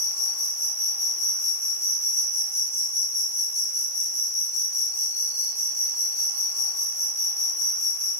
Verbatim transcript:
(no speech)